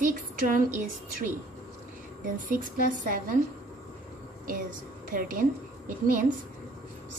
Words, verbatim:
sixth term is three. Then six plus seven is thirteen. It means